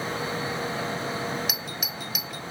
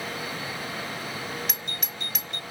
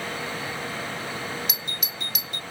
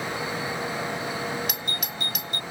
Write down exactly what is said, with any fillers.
(no speech)